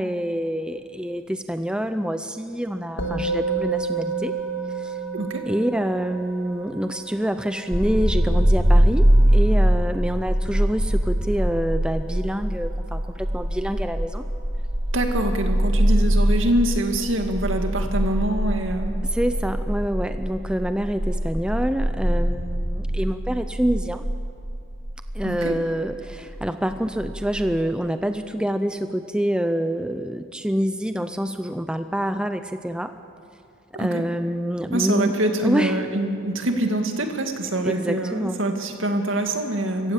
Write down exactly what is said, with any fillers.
est, est espagnol, moi aussi. On a, enfin, j'ai la double nationalité. Okay. Et euh, donc, si tu veux, après, je suis née, j'ai grandi à Paris. Et, euh, mais on a toujours eu ce côté euh, bah, bilingue, enfin complètement bilingue à la maison. D'accord, ok. Donc, quand tu dis des origines, c'est aussi euh, donc voilà, de par ta maman et... Euh... C'est ça, ouais, ouais, ouais. Donc, euh, ma mère est espagnole euh, et mon père est tunisien. Euh, okay. Alors par contre, tu vois, je, on n'a pas du tout gardé ce côté euh, Tunisie dans le sens où on parle pas arabe, et cetera. Okay. Euh, ouais, ça aurait pu être une, ouais. une, une triple identité presque. Ça aurait, Exactement. Été, ça aurait été super intéressant, mais, mais